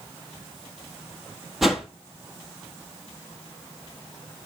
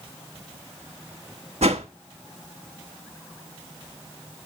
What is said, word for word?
(no speech)